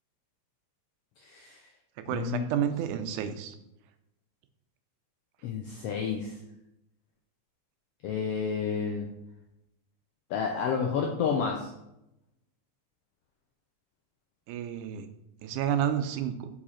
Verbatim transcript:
Recuerda Mm, exactamente en seis. en seis. Eh, a, a lo mejor Tomás. Eh, ese ha ganado en cinco.